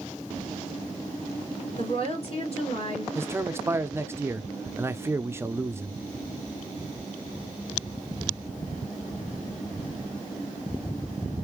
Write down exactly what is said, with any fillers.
The royalty of July. His term expires next year, and I fear we shall lose him.